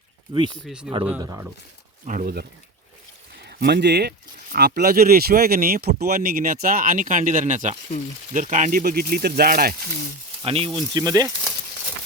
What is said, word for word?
वीस आडवं धरा आडवं आडवं धरा. म्हणजे आपला जो रेशो आहे का नाही फुटवा निघण्याचा आणि कांडी धरण्याचा, जर कांडी बघितली तर जाड आहे आणि उंचीमध्ये